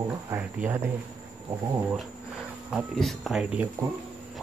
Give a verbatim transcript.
idea दें और आप इस आइडिया को